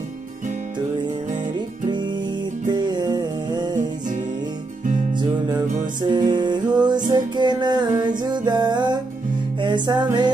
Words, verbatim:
तू ही मेरी प्रीत है जी, जो लबों से हो सके ना जुदा, ऐसा